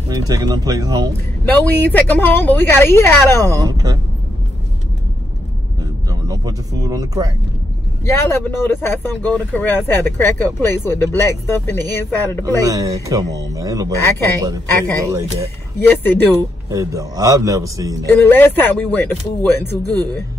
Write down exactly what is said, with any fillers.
We ain't taking them plates home. No, we ain't take them home, but we gotta eat out of them. Okay. Don't, don't put your food on the crack. Y'all ever notice how some Golden Corrals have the crack up plates with the black stuff in the inside of the plate? Man, come on, man. Ain't nobody, I can't. Nobody I can't. Like that. Yes, it do. It don't. I've never seen that. And the last time we went, the food wasn't too good.